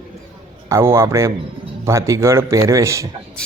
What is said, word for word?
આવો આપણે ભાતીગળ પહેરવેશ